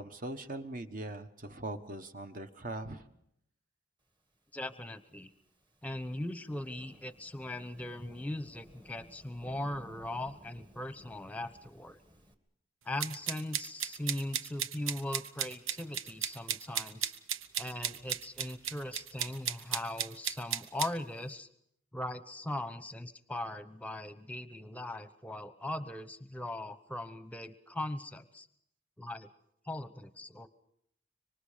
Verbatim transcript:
social media to focus on their craft. Definitely. And usually it's when their music gets more raw and personal afterward. Absence seems to fuel creativity sometimes, and it's interesting how some artists write songs inspired by daily life while others draw from big concepts like politics or